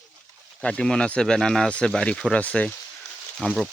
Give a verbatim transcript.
কাটিমন আছে, বেনানা আছে, বাড়িফোর আছে, আম্রপল